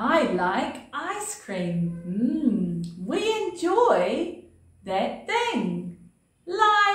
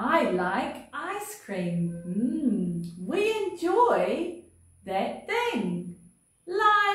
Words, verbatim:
I like ice cream. Mm, we enjoy that thing. Like